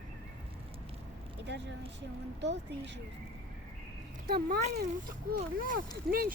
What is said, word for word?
И даже вообще он толстый и жирный. Там маленький, ну такой, ну, меньше